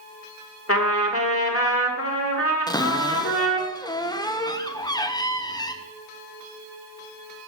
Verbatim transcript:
(no speech)